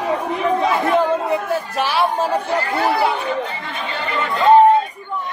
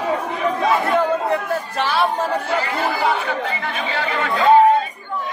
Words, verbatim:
जाम मन